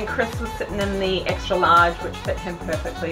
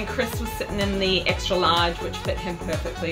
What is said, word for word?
Chris was sitting in the extra large, which fit him perfectly.